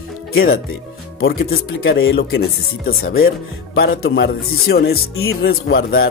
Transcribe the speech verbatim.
Quédate, porque te explicaré lo que necesitas saber para tomar decisiones y resguardar